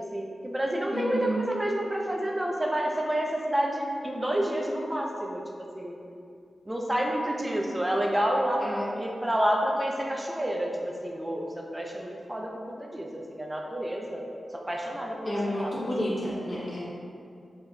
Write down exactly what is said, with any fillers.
assim. E o Brasil não tem muita coisa mesmo pra fazer, não. Você, vai, você conhece a cidade em dois dias no máximo, tipo assim. Não sai muito disso. É legal lá, ir pra lá pra conhecer cachoeira, tipo assim. O Centro-Oeste é muito foda por conta disso, assim. A natureza. Sou apaixonada por É isso. muito bonita, né? É.